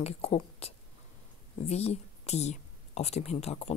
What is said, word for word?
geguckt, wie die auf dem Hintergrund